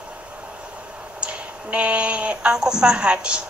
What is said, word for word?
ne Uncle Fahad.